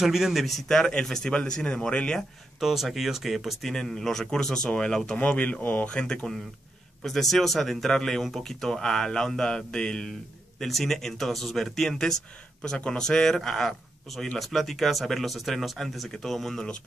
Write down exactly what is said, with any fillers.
se olviden de visitar el Festival de Cine de Morelia. Todos aquellos que pues tienen los recursos o el automóvil o gente con pues deseos de adentrarle un poquito a la onda del, del cine en todas sus vertientes, pues a conocer, a pues oír las pláticas, a ver los estrenos antes de que todo el mundo los